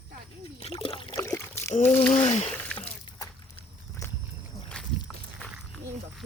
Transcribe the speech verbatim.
โอ้ย